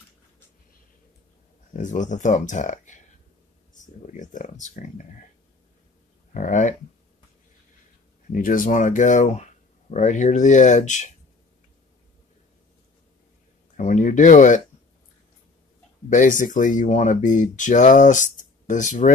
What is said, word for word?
is with a thumbtack. Let's see if we get that on screen there. All right. And you just want to go right here to the edge. And when you do it, basically you want to be just this ridge.